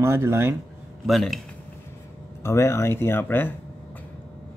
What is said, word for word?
માં જ લાઈન બને. હવે અહીંથી આપણે